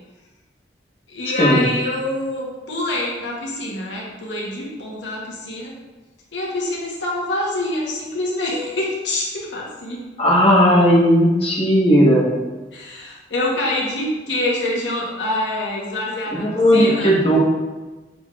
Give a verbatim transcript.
E aí eu pulei na piscina, né? Pulei de ponta na piscina. E a piscina estava vazia, simplesmente vazia. Ai, mentira. Eu caí de queixo, eles tinham é, esvaziado a Ui, que piscina. dor.